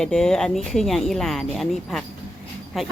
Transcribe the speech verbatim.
เด้ออันนี้คืออย่างอีหลาเนี่ยอันนี้ผักผัก